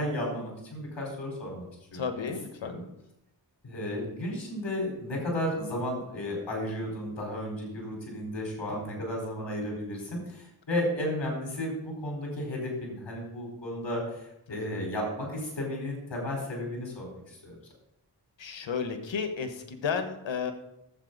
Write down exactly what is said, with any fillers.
yanmamak için birkaç soru sormak istiyorum Tabii, lütfen. hızlıca. Eee, gün içinde ne kadar zaman, eee, ayırıyordun daha önceki rutininde, şu an ne kadar zaman ayırabilirsin ve en önemlisi bu konudaki hedefin, hani, bu konuda, eee, yapmak istemenin temel sebebini sormak istiyorum sana. Şöyle ki eskiden, eee